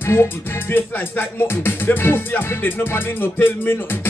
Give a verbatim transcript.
open, face slice like mutton. The pussy I feel it, nobody no tell me nothing.